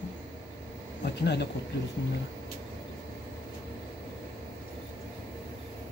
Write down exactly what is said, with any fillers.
Makineyle kodluyoruz bunları.